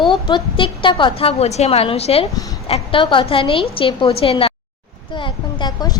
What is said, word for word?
ও প্রত্যেকটা কথা বোঝে মানুষের, একটাও কথা নেই যে বোঝে না। তো এখন দেখো